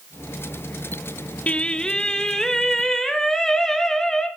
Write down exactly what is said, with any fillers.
(no speech)